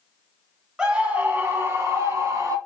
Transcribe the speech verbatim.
(no speech)